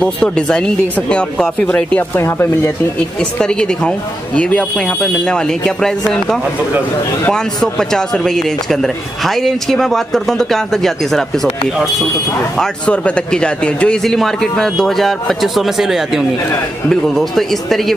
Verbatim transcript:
दोस्तों डिजाइनिंग देख सकते हैं आप, काफी वैरायटी आपको यहाँ पे मिल जाती है। एक इस तरीके दिखाऊं, ये भी आपको यहाँ पे मिलने वाली है। क्या प्राइस है सर इनका? पाँच सौ पचास रुपए की रेंज के अंदर है। हाई रेंज की मैं बात करता हूँ तो कहाँ तक जाती है सर आपकी शॉप की? आठ सौ रुपए तक की जाती है, जो इजीली मार्केट में दो हजार पच्चीस सौ में सेल हो जाती होंगी। बिल्कुल दोस्तों, इस तरीके